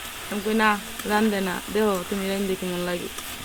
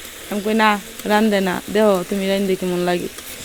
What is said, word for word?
আমি কই না রান্ধে না দেও তুমি রান্ধে কেমন লাগে